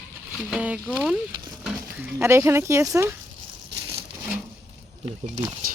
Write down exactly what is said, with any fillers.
বেগুন আর এখানে কি আছে? দেখো বিট।